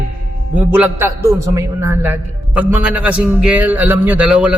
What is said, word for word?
Bumubulagta doon sa may unahan lagi. Pag mga nakasingle, alam nyo, dalawa lang